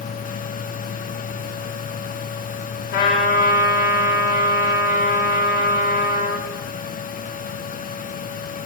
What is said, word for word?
(no speech)